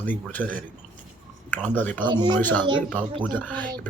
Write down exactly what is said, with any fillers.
குழந்தைக்கு பிடிச்சா சரி. குழந்தை அது இப்போ தான் மூணு வயசு ஆகுது. இப்போ பூஜை இப்போ